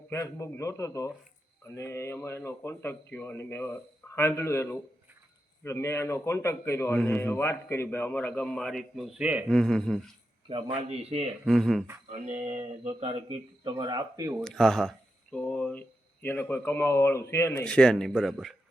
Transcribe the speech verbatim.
Facebook જોતો હતો અને એમાં એનો કોન્ટેક્ટ થયો અને મેં સાંભળ્યું એનું એટલે મેં એનો કોન્ટેક્ટ કર્યો અને વાત કરી ભાઈ અમારા ગામમાં આ રીતનું છે કે આ માજી છે અને જો તારે કીટ તમારે આપવી હોય તો એને કોઈ કમાવા વાળું છે નહીં છે નહીં બરાબર